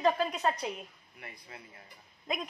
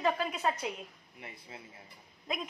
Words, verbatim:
ढक्कन के साथ चाहिए। नहीं इसमें नहीं आएगा। लेकिन